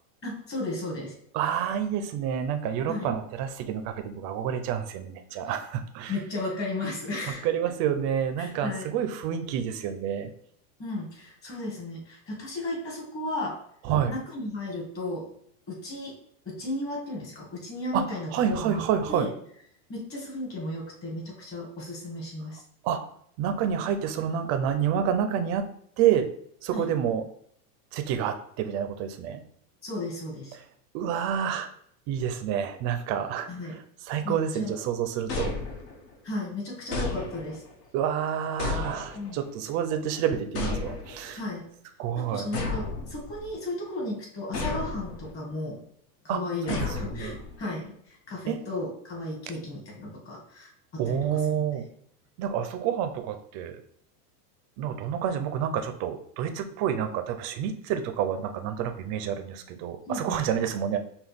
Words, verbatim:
あ、そうですそうです。わあ、いいですね。なんかヨーロッパはい。のテラス席のカフェで僕憧れちゃうんですよね、めっちゃ。めっちゃわかります。わかりますよね。なんかすごいはい。雰囲気いいですよね。うん、そうですね。私が行ったそこは、はい。中に入ると、内、内庭っていうんですか、内庭みたいあ、なとはいはいころがあっはいはい。て、めっちゃ雰囲気も良くて、めちゃくちゃおすすめします。あ、中に入ってそのなんかな庭が中にあって、そこではい。も席があってみたいなことですね。そうです、そうです。うわー、いいですね。なんか、はい。最高ですね。めっちゃ、ちょっと想像すると。はい、めちゃくちゃ良かったです。うわー、ちょうん。っとそこは絶対調べていってみますわ。はい。すあと、ごい。そのなんか、そこに、そういうところに行くと、朝ごはんとかも、可あ、愛いそうですよね。はい。カフェえ、と可愛いケーキみたいなのとかあったりとかするのおー。で。なんか朝ごはんとかって、なんかどんな感じで、僕なんかちょっとドイツっぽいなんか、多分シュニッツェルとかはなんかなんとなくイメージあるんですけど、朝ごはんじゃないですもんね。